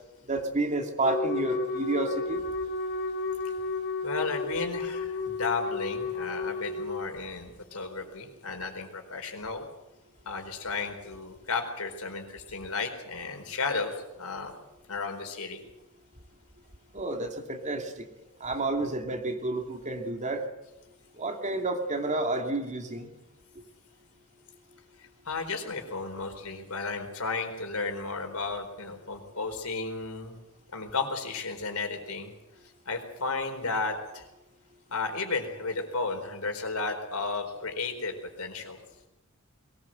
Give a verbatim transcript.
that's been uh, sparking your curiosity? Well, I've been dabbling uh, a bit more in photography, uh, nothing professional. Uh, just trying to capture some interesting light and shadows uh, around the city. Oh, that's a fantastic. I'm always admire people who can do that. What kind of camera are you using? Uh, just my phone mostly, but I'm trying to learn more about you know composing. I mean compositions and editing. I find that uh, even with a phone, there's a lot of creative potential.